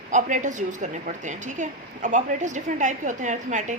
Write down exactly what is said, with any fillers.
Operators use करने पड़ते हैं, ठीक है। अब ऑपरेटर्स डिफरेंट टाइप के होते हैं, अर्थमेटिक,